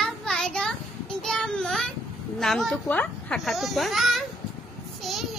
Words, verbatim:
নামটো কোৱা, শাখাটো কোৱা।